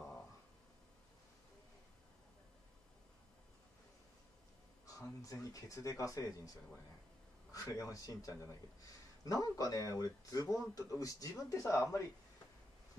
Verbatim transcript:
完全にケツデカ星人ですよねこれね。クレヨンしんちゃんじゃないけど、なんかね俺ズボンと自分ってさあんまり